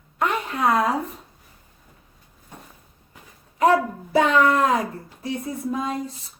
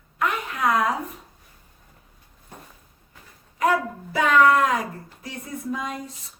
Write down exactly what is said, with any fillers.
I have a bag. This is my school